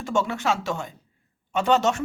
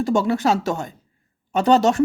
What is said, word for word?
ভগ্নাংশ আনতে হয়, অথবা দশমিক